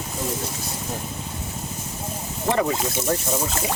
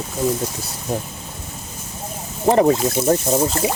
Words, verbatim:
আমি দেখতেছি। হ্যাঁ কটা বলছি বল ভাই সারা বলছি তো